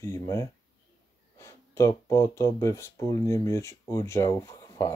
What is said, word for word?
śpimy, to po to, by wspólnie mieć udział w chwale.